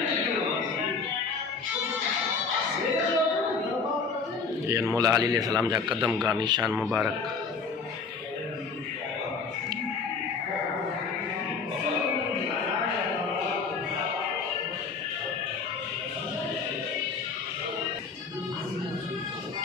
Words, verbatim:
ये अनमोल आली सलाम जा कदम का निशान मुबारक।